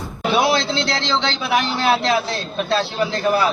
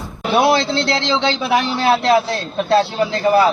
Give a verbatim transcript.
क्यों इतनी देरी हो गई बदायूं में आते आते प्रत्याशी बनने के बाद?